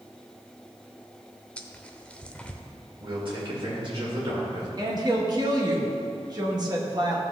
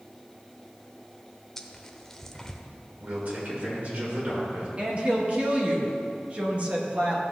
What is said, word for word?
We'll take advantage of the dark. And he'll kill you, Joan said flatly.